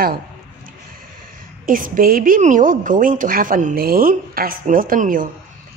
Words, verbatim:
Now, is Baby Mule going to have a name? Asked Milton Mule.